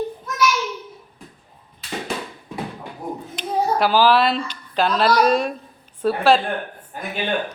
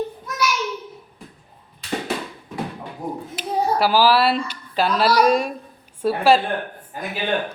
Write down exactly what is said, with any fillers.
కమాన్ కన్నలు super.